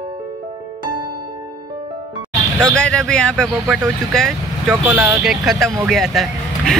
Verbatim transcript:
तो गाइस अभी यहाँ पे पोपट हो चुका है, चोकोला केक खत्म हो गया था।